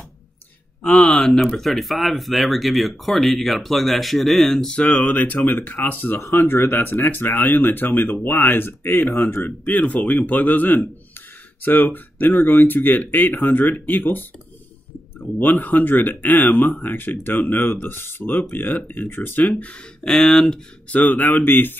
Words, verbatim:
On number thirty-five, if they ever give you a coordinate, you got to plug that shit in. So they tell me the cost is one hundred. That's an X value. And they tell me the Y is eight hundred. Beautiful. We can plug those in. So then we're going to get eight hundred equals one hundred m. I actually don't know the slope yet. Interesting. And so that would be